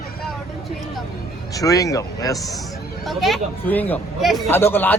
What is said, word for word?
Chewing gum. Yes, chewing gum. అదొక